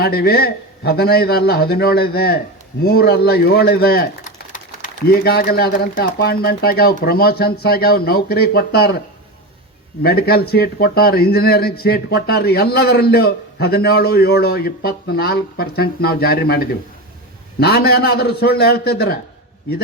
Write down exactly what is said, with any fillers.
ಮಾಡಿವಿ. ಹದಿನೈದಲ್ಲ ಹದಿನೇಳಿದೆ, ಮೂರಲ್ಲ ಏಳಿದೆ. ಈಗಾಗಲೇ ಅದರಂತೆ ಅಪಾಯಿಂಟ್ಮೆಂಟ್ ಆಗ್ಯಾವ, ಪ್ರಮೋಷನ್ಸ್ ಆಗ್ಯಾವ, ನೌಕರಿ ಕೊಟ್ಟಾರ, ಮೆಡಿಕಲ್ ಸೀಟ್ ಕೊಟ್ಟಾರ, ಇಂಜಿನಿಯರಿಂಗ್ ಸೀಟ್ ಕೊಟ್ಟಾರ. ಎಲ್ಲದರಲ್ಲೂ ಹದಿನೇಳು ಏಳು ಇಪ್ಪತ್ನಾಲ್ಕು ಪರ್ಸೆಂಟ್ ನಾವು ಜಾರಿ ಮಾಡಿದ್ದೀವಿ. ನಾನೇನಾದರೂ ಸುಳ್ಳು ಹೇಳ್ತಿದ್ರೆ